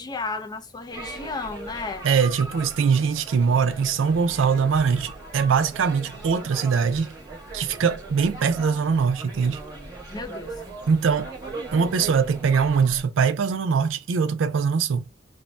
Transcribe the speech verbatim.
privilegiada na sua região, né? É, tipo, tem gente que mora em São Gonçalo do Amarante. É basicamente outra cidade que fica bem perto da Zona Norte, entende? Meu Deus. Então, uma pessoa tem que pegar um ônibus pra ir pra Zona Norte e outro pra ir pra Zona Sul.